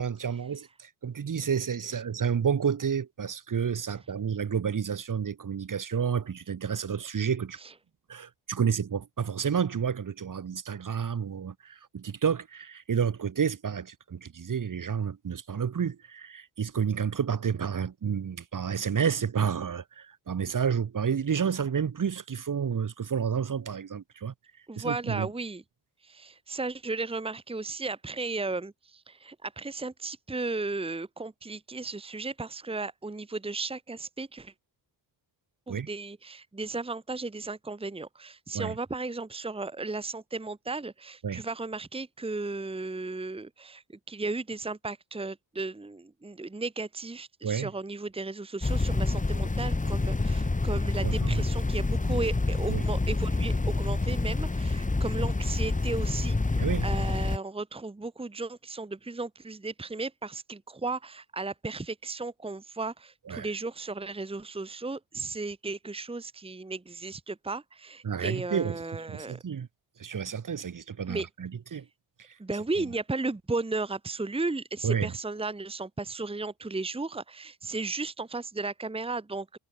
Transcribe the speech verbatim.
Entièrement, oui, c'est comme tu dis, c'est c'est ça ça a un bon côté parce que ça a permis la globalisation des communications et puis tu t'intéresses à d'autres sujets que tu tu connaissais pas pas forcément, tu vois? Quand tu regardes Instagram ou ou TikTok et de l'autre côté, c'est pas comme tu disais, les gens ne ne se parlent plus. Ils se communiquent entre eux par té par, mmh, par S M S et par, heu, par message ou par les gens ne savent même plus ce qu'ils font, heu, ce que font leurs enfants, par exemple, tu vois? C'est ça le Voilà, problème. oui. Ça, je l'ai remarqué aussi. Après, hem, après c'est un petit peu compliqué ce sujet parce qu'au niveau de chaque aspect, tu trouves Oui, des des avantages et des inconvénients. Si on ouais, va par exemple sur, heu, la santé mentale, tu ouais, vas remarquer que qu'il y a eu des impacts, heu, de n négatifs sur ouais, au niveau des réseaux sociaux sur la santé mentale comme comme la dépression qui a beaucoup é augmen évolué, augmenté même, comme l'anxiété aussi. eh oui, Heu, on retrouve beaucoup de gens qui sont de plus en plus déprimés parce qu'ils croient à la perfection qu'on voit tous les ouais. jours sur les réseaux sociaux. C'est quelque chose qui n'existe pas La et réalité, ouais, c'est sûr et heu, certain, hein. C'est sûr et certain, ça existe pas dans la mais réalité. ben C'est oui, il n'y a pas le bonheur absolu. Ces ouais, personnes-là ne sont pas souriantes tous les jours. C'est juste en face de la caméra donc